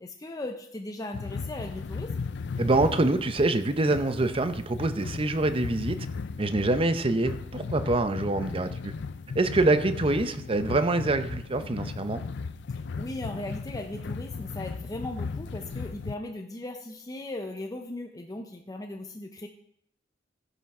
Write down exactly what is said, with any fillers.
Est-ce que tu t'es déjà intéressé à l'agritourisme? Eh ben, entre nous, tu sais, j'ai vu des annonces de fermes qui proposent des séjours et des visites, mais je n'ai jamais essayé. Pourquoi pas un jour, me diras-tu? Est-ce que l'agritourisme, ça aide vraiment les agriculteurs financièrement? Oui, en réalité, l'agritourisme, ça aide vraiment beaucoup parce qu'il permet de diversifier euh, les revenus et donc il permet de- aussi de créer